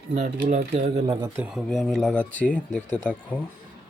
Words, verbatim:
নাটগুলোকে আগে লাগাতে হবে, আমি লাগাচ্ছি, দেখতে থাকো।